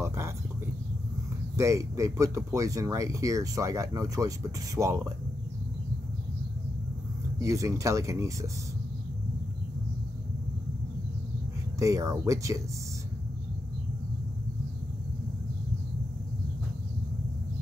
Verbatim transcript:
telepathically. They they put the poison right here, so I got no choice but to swallow it using telekinesis. They are witches.